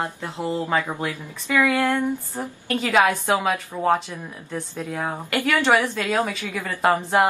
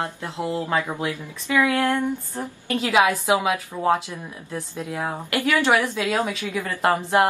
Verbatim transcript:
the whole microblading experience. Thank you guys so much for watching this video. If you enjoyed this video, make sure you give it a thumbs up.